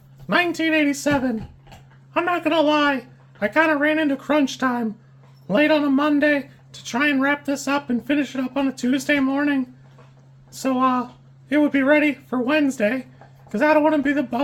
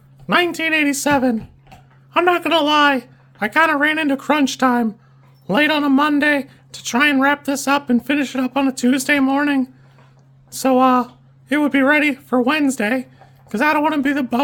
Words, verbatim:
nineteen eighty-seven. I'm not gonna lie, I kinda ran into crunch time. Late on a Monday to try and wrap this up and finish it up on a Tuesday morning. So, uh, it would be ready for Wednesday, because I don't want to be the